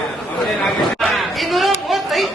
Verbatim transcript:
ಇನ್ನೂರ ಮೂವತ್ತೈದು